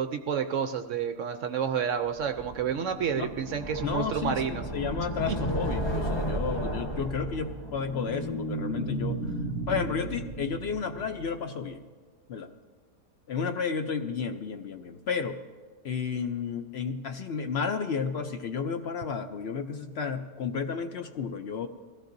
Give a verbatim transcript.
tipo de cosas de cuando están debajo del agua, ¿sabes? Como que ven una piedra no, y piensan que es un no, monstruo sí, marino. Sí, se llama trasofobia. Yo, yo, yo creo que yo padezco de eso, porque realmente yo... Por ejemplo, yo estoy, yo estoy en una playa y yo lo paso bien, ¿verdad? En una playa yo estoy bien, bien, bien, bien. Pero, en, en, así, mar abierto, así que yo veo para abajo, yo veo que eso está completamente oscuro, yo